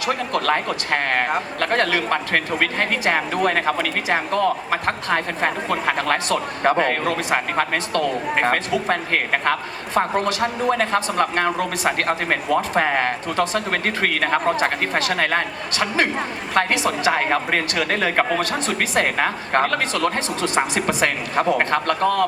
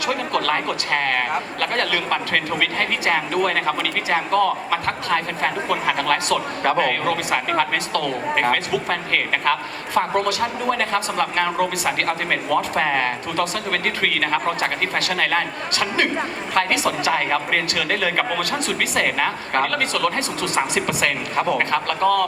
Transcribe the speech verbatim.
ช่วยกันกดไลค์กดแชร์แล้วก็อย่าลืมปั่นเทรนด์ทวิตให้พี่แจมด้วยนะครับวันนี้พี่แจมก็มาทักทายแฟนๆทุกคนผ่านทางไลฟ์สดในโรบินสันดิพาร์ตเมนต์สโตร์ใน Facebook Fanpage นะครับฝากโปรโมชั่นด้วยนะครับสำหรับงานโรบินสันดิอัลติเมทวอร์แฟร์สองพันยี่สิบสามนะครับเราจัดกันที่แฟชั่นไอแลนด์ชั้นหนึ่งใครที่สนใจครับเรียนเชิญได้เลยกับโปรโมชั่นสุดพิเศษนะวันนี้เรามีส่วนลดให้สูงสุด สามสิบเปอร์เซ็นต์ ครับผมนะครับแล้วก็